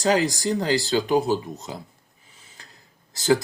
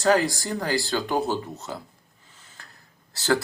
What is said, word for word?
Отця і Сина, і Святого Духа.